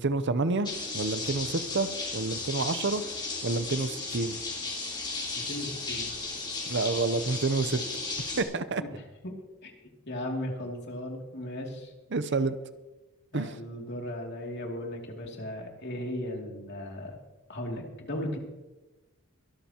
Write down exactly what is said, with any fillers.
ميتين وتمانية ولا ميتين وستة ولا ميتين وعشرة ولا ميتين وستين؟ ميتين وستين. لا غلط، ميتين وستة. يا عم خلصان ماشي. اسأل انت. دور عليا. بقول لك يا باشا، ايه هي ال هقول لك دولة